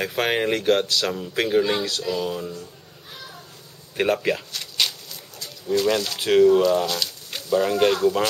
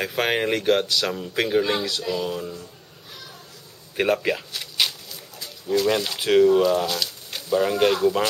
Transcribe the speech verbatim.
I finally got some fingerlings on tilapia. We went to uh, Barangay Gubang